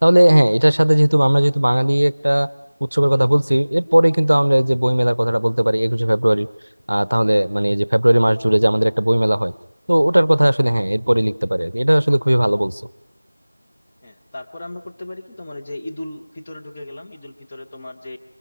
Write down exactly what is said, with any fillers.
তাহলে হ্যাঁ, এটার সাথে যেহেতু আমরা যেহেতু বাঙালি একটা উৎসবের কথা বলছি, এরপরে কিন্তু আমরা এই যে বই মেলার কথাটা বলতে পারি একুশে ফেব্রুয়ারি। আহ তাহলে মানে এই যে ফেব্রুয়ারি মাস জুড়ে যে আমাদের একটা বই মেলা হয়, তো ওটার কথা আসলে হ্যাঁ এরপরে লিখতে পারে আর কি। এটা আসলে খুবই ভালো বলছো। হ্যাঁ, তারপরে আমরা করতে পারি কি, তোমার এই যে ঈদুল ফিতরে ঢুকে গেলাম, ঈদুল ফিতরে তোমার যে